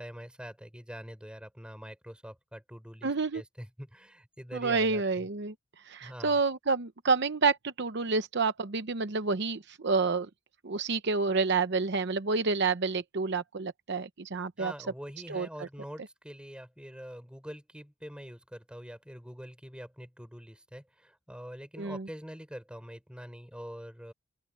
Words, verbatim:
Time ऐसा आता है कि जाने दो यार अपना माइक्रोसॉफ्ट का टू डू लिस्ट भेजते हैं इधर ही आ वही, जाते हैं। वही, वही। हाँ, तो कम coming back to to do list, तो आप अभी भी मतलब वही फ अ, उसी के वो रिलायबल है, मतलब वही रिलायबल एक टूल आपको लगता है कि जहाँ पे आप हाँ, सब कुछ वही है स्टोर कर और सकते हैं? नोट्स के लिए या फिर गूगल कीप पे मैं यूज़ करता हूँ या फिर गूगल की भी अपनी टू डू लिस्ट है। अ, लेकिन हुँ। ऑकेजनली करता हूँ मैं इतना नहीं और